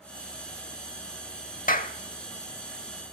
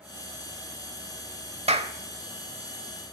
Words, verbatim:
(no speech)